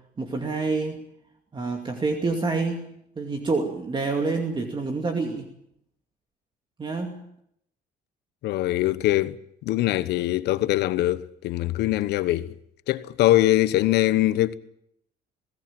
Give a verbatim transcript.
một phần hai à, cà phê tiêu xay thì trộn đều lên để cho nó ngấm gia vị nhá. Rồi, ok, bước này thì tôi có thể làm được, thì mình cứ nêm gia vị. Chắc tôi sẽ nêm theo